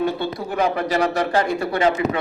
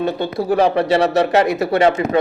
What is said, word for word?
তথ্যগুলো আপনার জানার দরকার, এতে করে আপনি